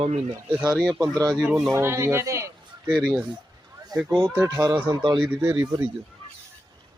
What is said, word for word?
ਮਹੀਨਾ ਇਹ ਸਾਰੀਆਂ ਪੰਦਰਾਂ ਜ਼ੀਰੋ ਨੌ ਦੀਆਂ ਢੇਰੀਆਂ ਸੀ। ਇੱਕ ਉਹ ਉੱਥੇ ਅਠਾਰਾਂ ਸੰਤਾਲੀ ਦੀ ਢੇਰੀ ਭਰੀ ਜੋ